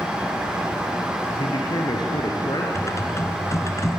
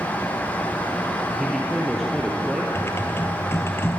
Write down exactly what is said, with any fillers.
He became what's called a crack